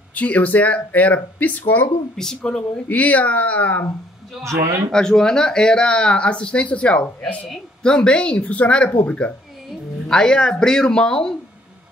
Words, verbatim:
Você era psicólogo? Psicólogo. E a... Joana. A Joana era assistente social. É. Também funcionária pública. É. Aí abriram mão